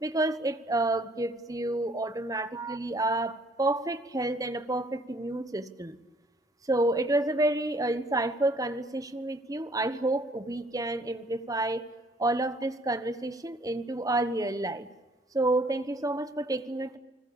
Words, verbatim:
because it uh, gives you automatically a perfect health and a perfect immune system. So it was a very uh, insightful conversation with you. I hope we can amplify all of this conversation into our real life. So thank you so much for taking your time.